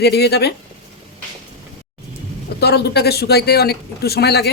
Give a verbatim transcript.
Ready হয়ে যাবে। তরল দুধটাকে শুকাইতে অনেক একটু সময় লাগে।